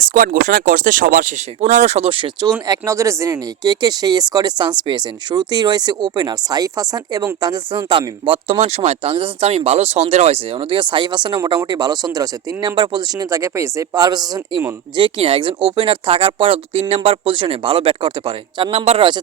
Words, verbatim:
Squad ঘোষণা করছে সবার শেষে পনেরো সদস্যের। চলুন এক নজরে জেনে নেই কে কে সেই স্কোয়াডে চান্স পেয়েছেন। শুরুতেই রয়েছে ওপেনার সাইফ হাসান এবং তানজিদ হাসান তামিম। বর্তমান সময় তানজিদ হাসান তামিম ভালো ছন্দে রয়েছে, অন্যদিকে সাইফ হাসানও মোটামুটি ভালো ছন্দে রয়েছে। তিন নম্বর পজিশনে তাকে পেয়েছে পারভেজ হোসেন ইমন, যে কিনা একজন ওপেনার থাকার পরেও তিন নম্বর পজিশনে ভালো ব্যাট করতে পারে। চার নম্বর রয়েছে